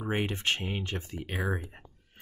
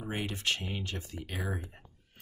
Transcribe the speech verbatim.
rate of change of the area.